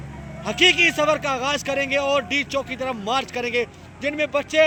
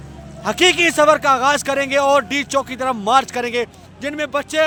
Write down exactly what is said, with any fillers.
हकीकी सफर का आगाज करेंगे और डी चौक की तरफ मार्च करेंगे, जिनमें बच्चे